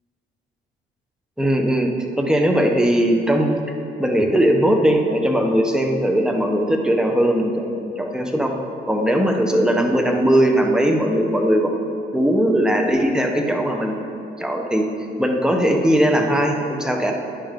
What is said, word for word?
Ừ, ừ. Ok, nếu vậy thì trong mình nghĩ tới điểm vote đi để cho mọi người xem thử là mọi người thích chỗ nào hơn, mình chọn mình chọn theo số đông. Còn nếu mà thực sự là năm mươi năm mươi mà mấy mọi người mọi người vẫn muốn là đi theo cái chỗ mà mình chọn thì mình có thể chia ra làm hai, không sao cả.